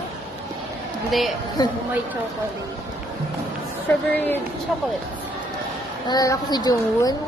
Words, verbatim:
Hindi. May chocolate. Strawberry chocolate. Nalala ko si Jungwon.